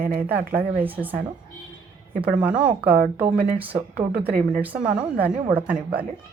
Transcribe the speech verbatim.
నేనైతే అట్లాగే వేసేసాను. ఇప్పుడు మనం ఒక two minutes two to three minutes మనం దాన్ని ఉడకనివ్వాలి.